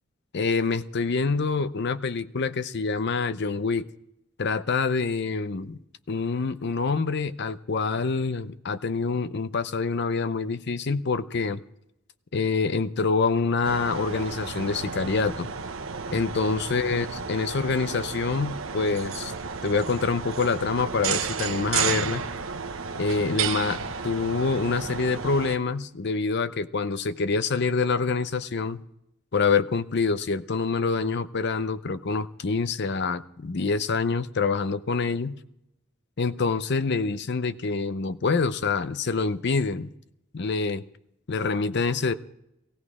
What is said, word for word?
Eh, me estoy viendo una película que se llama John Wick. Trata de mm, un, un hombre al cual ha tenido un, un pasado y una vida muy difícil porque eh, entró a una organización de sicariato. Entonces, en esa organización, pues te voy a contar un poco la trama para ver si te animas a verla. Eh, le ma- tuvo una serie de problemas debido a que cuando se quería salir de la organización, por haber cumplido cierto número de años operando, creo que unos quince a diez años trabajando con ellos, entonces le dicen de que no puede, o sea, se lo impiden, le, le remiten ese